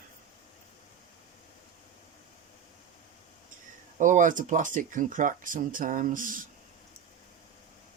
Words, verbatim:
Otherwise the plastic can crack sometimes.